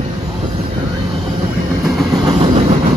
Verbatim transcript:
(no speech)